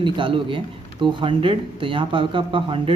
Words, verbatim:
निकालोगे तो हंड्रेड, तो यहाँ पर आपका आपका हंड्रेड